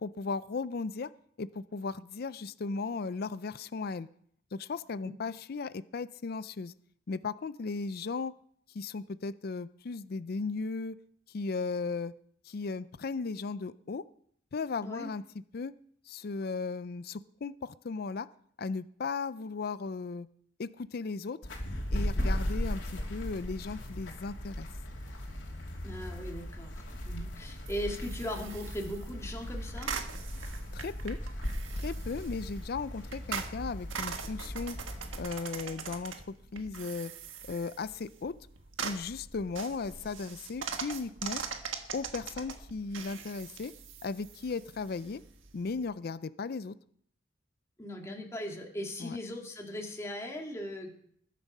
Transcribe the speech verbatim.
pour pouvoir rebondir et pour pouvoir dire justement, heu, leur version à elles. Donc je pense qu'elles vont pas fuir et pas être silencieuses. Mais par contre, les gens qui sont peut-être, heu, plus dédaigneux, qui, heu, qui, heu, prennent les gens de haut, peuvent avoir Oui. un petit peu ce, hem, ce comportement-là, à ne pas vouloir, heu, écouter les autres et regarder un petit peu, heu, les gens qui les intéressent. Ah oui, d'accord. Mmh et est-ce que tu as rencontré beaucoup de gens comme ça? Très peu, très peu, mais j'ai déjà rencontré quelqu'un avec une fonction, heu, dans l'entreprise, heu heu, assez haute, où justement elle s'adressait uniquement aux personnes qui l'intéressaient, avec qui elle travaillait, mais ne regardait pas les autres. Ne regardez pas les autres et si Ouais. les autres s'adressaient à elle, heu